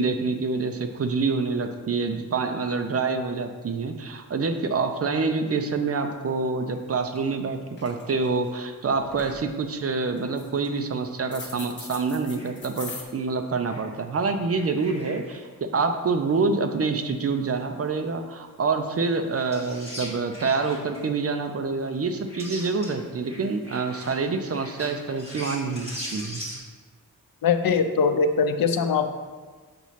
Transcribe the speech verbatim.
देखने की वजह से खुजली होने लगती है, मतलब ड्राई हो जाती हैं। और जबकि ऑफलाइन एजुकेशन में आपको जब क्लासरूम में बैठ के पढ़ते हो तो आपको ऐसी कुछ अ, मतलब कोई भी समस्या का साम, सामना नहीं करता पड़ मतलब करना पड़ता है। हालांकि ये ज़रूर है कि आपको रोज़ अपने इंस्टीट्यूट जाना पड़ेगा और फिर अ, मतलब तैयार होकर के भी जाना पड़ेगा, ये सब चीज़ें ज़रूर रहती हैं, लेकिन अ, शारीरिक समस्या इस तरह की वहाँ नहीं होती है। नहीं, तो एक तरीके से हम आप